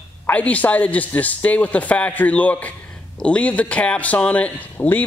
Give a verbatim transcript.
I decided just to stay with the factory look, leave the caps on it, leave